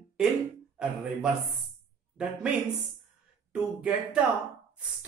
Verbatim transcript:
in reverse. That means to get the